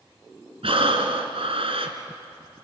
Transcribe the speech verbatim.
(no speech)